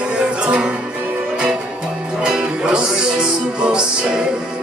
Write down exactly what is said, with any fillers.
Io se su você